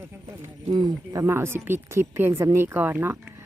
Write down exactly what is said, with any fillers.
อืมป้าเมาสิปิดคลิปเพียงสำนีก่อนเนาะ